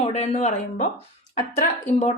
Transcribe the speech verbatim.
modern എന്ന് പറയുമ്പോൾ അത്ര ഇമ്പോർട്ടൻ്റ്